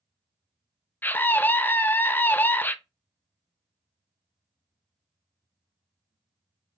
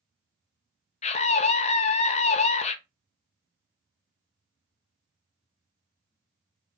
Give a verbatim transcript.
(no speech)